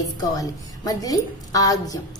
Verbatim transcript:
వేసుకోవాలి. మళ్ళీ ఆజ్యం